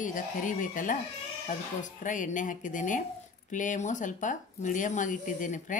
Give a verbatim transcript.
ಈಗ ಕರಿಬೇಕಲ್ಲ ಅದಕ್ಕೋಸ್ಕರ ಎಣ್ಣೆ ಹಾಕಿದ್ದೇನೆ. ಫ್ಲೇಮು ಸ್ವಲ್ಪ ಮೀಡಿಯಮ್ ಆಗಿ ಇಟ್ಟಿದ್ದೇನೆ ಫ್ರೆಂಡ್ಸ್.